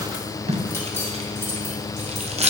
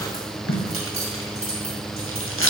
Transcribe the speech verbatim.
(no speech)